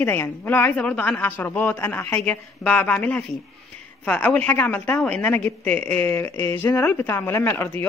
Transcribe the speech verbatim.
كده يعني. ولو عايزه برضو انقع شربات انقع حاجه بعملها فيه. فاول حاجه عملتها وان انا جبت جنرال بتاع ملمع الارضيات